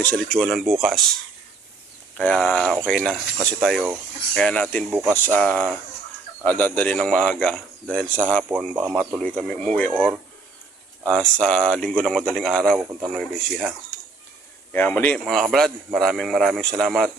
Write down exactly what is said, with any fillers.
sa lechonan bukas. Kaya okay na kasi tayo. Kaya natin bukas uh, uh, dadali ng maaga dahil sa hapon baka matuloy kami umuwi or uh, sa linggo ng madaling araw pupunta ng Nueva Ecija. Kaya muli mga kabrad, maraming maraming salamat.